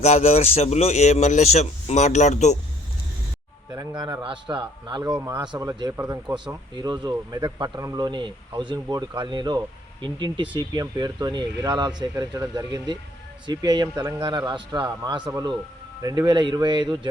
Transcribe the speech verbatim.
కార్యదర్శి సభ్యులు ఏ మల్లేశం మాట్లాడుతూ తెలంగాణ రాష్ట్ర నాలుగవ మహాసభల జయప్రదం కోసం ఈరోజు మెదక్ పట్టణంలోని హౌసింగ్ బోర్డు కాలనీలో ఇంటింటి సిపిఎం పేరుతోని విరాళాలు సేకరించడం జరిగింది. సిపిఐఎం తెలంగాణ రాష్ట్ర మహాసభలు రెండు వేల ఇరవై ఐదు